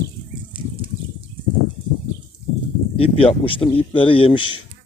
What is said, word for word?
İp yapmıştım. İpleri yemiş.